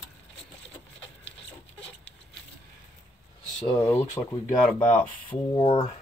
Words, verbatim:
So it looks like we've got about four